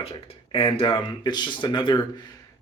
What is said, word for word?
project. And um, it's just another